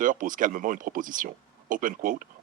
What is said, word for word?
pose calmement une proposition. Open quote,